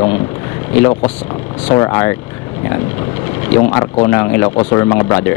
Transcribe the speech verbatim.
yung Ilocos Sur Arc. Yan, yung arko ng Ilocos Sur mga brother.